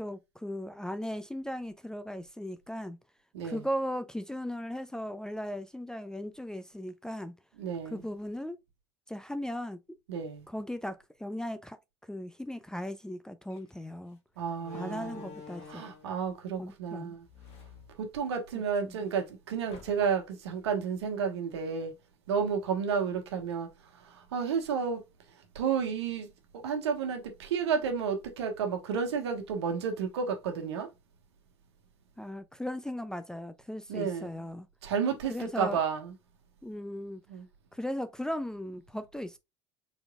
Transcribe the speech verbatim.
또 그 안에 심장이 들어가 있으니까 네, 그거 기준을 해서 원래 심장이 왼쪽에 있으니까 그 네, 부분을 이제 하면 네. 거기다 영양이 가, 그 힘이 가해지니까 도움 돼요. 안 하는 것보다 아, 이제 아, 어, 그럼 그렇구나. 보통 같으면, 좀, 그러니까 그냥 제가 그 잠깐 든 생각인데, 너무 겁나고 이렇게 하면, 아, 해서 더 이 환자분한테 피해가 되면 어떻게 할까, 막 그런 생각이 또 먼저 들 것 같거든요. 아, 그런 생각 맞아요. 들 수 네. 있어요. 잘못했을까 그래서 봐. 음 네. 그래서 그런 법도 있,